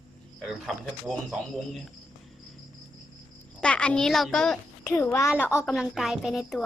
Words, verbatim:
แต่เราทำแค่วงสองวงเนี่ยแต่อันนี้เราก็ถือว่าเราออกกำลังกายไปในตัว